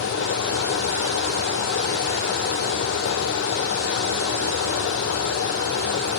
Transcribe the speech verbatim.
(no speech)